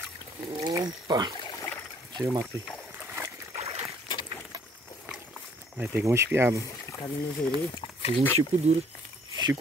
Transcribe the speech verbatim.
Opa, tira matei. Aí pegamos umas piabas. Cadê meu verei? Pegamos um chico duro. Chico